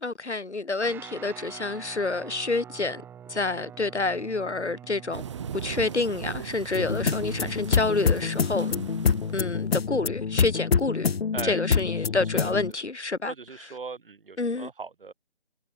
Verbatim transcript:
OK，你的问题的指向是削减在对待育儿这种不确定呀，甚至有的时候你产生焦虑的时候，嗯的顾虑，削减顾虑，这哎，个是你的主要问题，是吧？或者是说，嗯，有什么嗯。好的